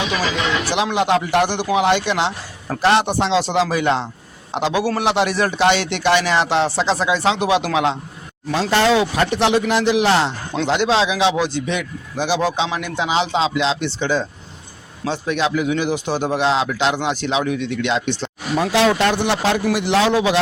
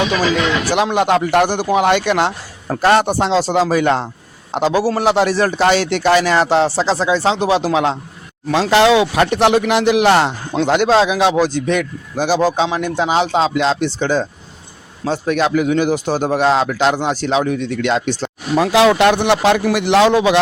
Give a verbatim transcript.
तो म्हणले चला म्हणलं आता आपली टार्गेट तर कोणाला ऐका ना, पण काय आता सांगावं सदाम भाईला. आता बघू म्हणलं आता रिझल्ट काय येते काय नाही, आता सकाळ सकाळी सांगतो बा तुम्हाला. मग काय हो फाटी चालू की नांदेडला. मग झाली बा गंगाभाऊची भेट. गंगाभाऊ कामानिमित्तानं आलता आपल्या ऑफिसकडं. मस्तपैकी आपले जुने दोस्त होतं बघा, आपली टार्झन अशी लावली होती तिकडे ऑफिसला. मग काय हो टार्झनला पार्किंगमध्ये लावलो बघा.